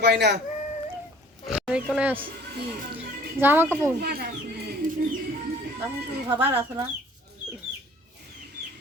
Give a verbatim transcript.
পাই না ওই কোন আছে জামা কাপড় জামা কাপড় খাবার আছে না